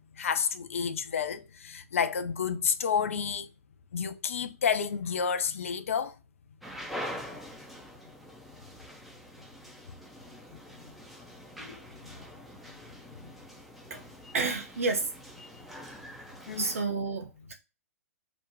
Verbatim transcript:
has to age well, like a good story you keep telling years later. Yes. So